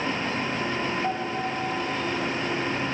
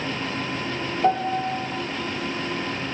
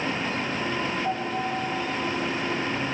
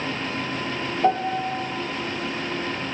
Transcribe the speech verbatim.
(no speech)